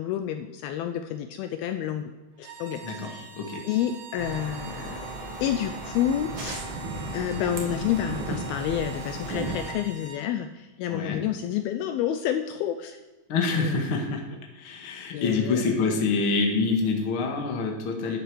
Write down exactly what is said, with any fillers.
anglo, mais bon, sa langue de prédiction était quand même l'anglais. D'accord, ok. Et, euh, et du coup, euh, bah, on a fini par, par se parler de façon très très très régulière. Et à un moment ouais. donné, on s'est dit, ben bah, non, mais on s'aime trop. Et, et du coup, c'est quoi? C'est lui, il venait te voir, toi, t'allais